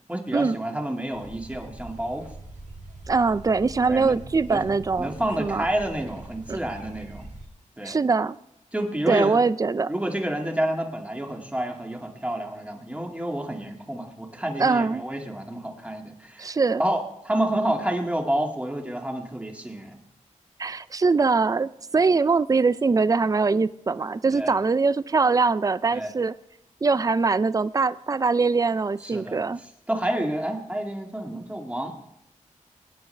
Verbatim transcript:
我比较喜欢他们没有一些偶像包袱。啊，对，你喜欢没有剧本那种，能放得开的那种，很自然的那种。对，是的。就比如，对，我也觉得，如果这个人再加上他本来又很帅又很又很漂亮或者干嘛，因为因为我很颜控嘛，我看这些演员、嗯、我也喜欢他们好看一点。是。然后他们很好看又没有包袱，我就会觉得他们特别吸引人。是的，所以孟子义的性格就还蛮有意思的嘛，就是长得又是漂亮的，但是又还蛮那种大大大咧咧的那种性格。都还有一个，哎，还有一个人叫什么？叫王。